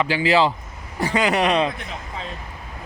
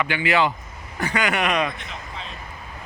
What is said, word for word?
อย่างเดียว